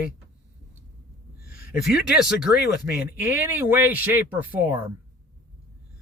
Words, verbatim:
If you disagree with me in any way, shape, or form,